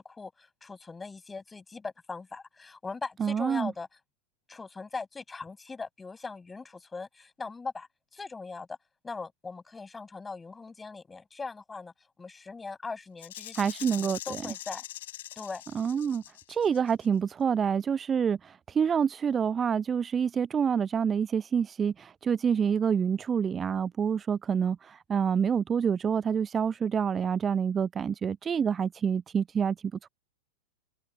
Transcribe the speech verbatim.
库储存的一些最基本的方法。我们把最重要的储存在最长期的，比如像云储存，那我们把把最重要的，那么我们可以上传到云空间里面。这样的话呢，我们十年、二十年这些还是能够都会在。对，嗯，这个还挺不错的哎，就是听上去的话，就是一些重要的这样的一些信息，就进行一个云处理啊，不是说可能，呃，没有多久之后它就消失掉了呀，这样的一个感觉，这个还挺挺挺还挺不错。